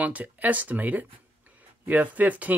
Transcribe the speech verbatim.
want to estimate it, you have fifteen.